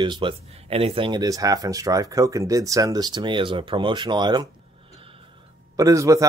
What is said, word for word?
used with anything. It is half inch drive. Koken did send this to me as a promotional item, but it is without